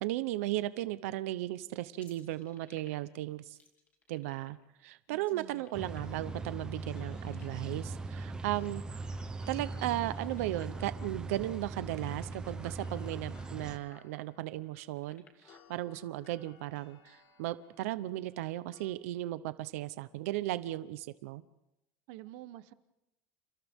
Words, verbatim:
Ano yun, eh, mahirap yan, eh, parang nagiging stress reliever mo material things, 'di ba? Pero matanong ko lang, ah, bago kita mabigyan ng advice, um, talag ah, ano ba yun, ka ganun ba kadalas kapag basta 'pag may na na naano ka na emosyon, parang gusto mo agad yung parang mag "Tara bumili tayo kasi yun yung magpapasaya sa'kin." Ganun lagi yung isip mo? Alam mo masa